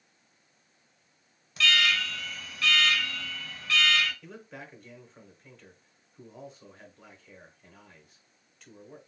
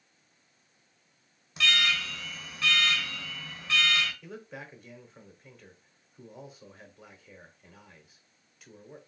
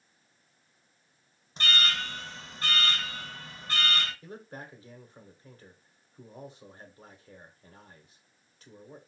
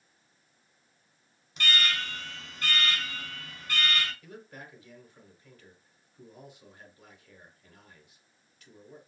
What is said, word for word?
He looked back again from the painter, who also had black hair and eyes, to her work.